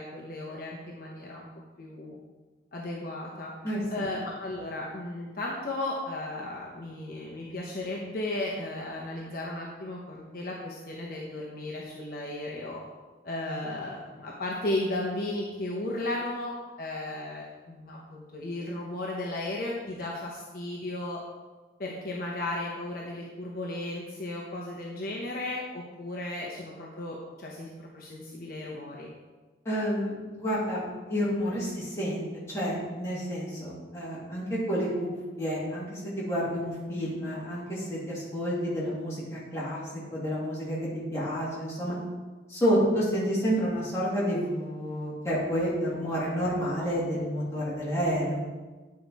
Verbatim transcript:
quelle ore anche in maniera un po' più adeguata. Eh Uhm, sì. allora, mhmm, tanto, uhm, mi mi piacerebbe, uhm, analizzare un attimo con te la questione del dormire sull'aereo. Uhm, a parte i bambini che urlano, ehm, mhmm, appunto il rumore dell'aereo ti dà fastidio perché magari hai paura delle turbolenze o cose del genere, oppure sono proprio cioè sei proprio sensibile ai rumori? Uhm, guarda, il rumore si sente, cioè nel senso, uhm, anche con le cuffie, anche se ti guardi un film, anche se ti ascolti della musica classica o della musica che ti piace, insomma, sotto senti sempre una sorta di che è poi il rumore normale del motore dell'aereo.